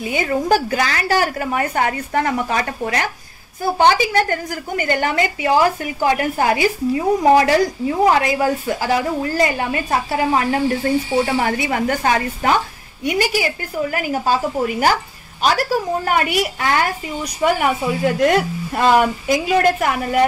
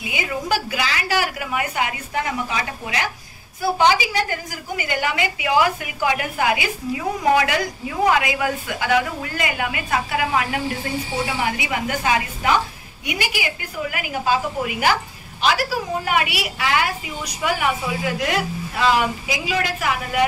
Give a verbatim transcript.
ரொம்ப கிராண்டா இருக்கிற மாதிரி சாரீஸ் தான் நம்ம காட்ட போறேன். ஸோ பாத்தீங்கன்னா தெரிஞ்சிருக்கும், இது எல்லாமே pure silk cotton saris, new model, new arrivals, அதாவது உள்ள எல்லாமே சக்கரம் அன்னம் டிசைன்ஸ் போட்ட மாதிரி வந்த சாரீஸ் தான் இன்னைக்கு எபிசோட்ல நீங்க பார்க்க போறீங்க. அதுக்கு முன்னாடி ஆஸ் யூஷுவல் நான் சொல்றது, எங்களோட சேனலை